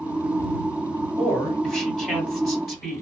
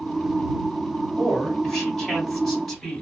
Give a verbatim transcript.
Or if she chanced to be